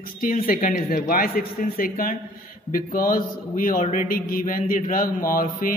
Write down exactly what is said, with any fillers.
sixteen second is there. Why sixteen second? Because we already given the drug morphine